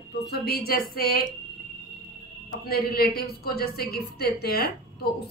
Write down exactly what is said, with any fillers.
तो सभी जैसे अपने रिलेटिव्स को जैसे गिफ्ट देते हैं तो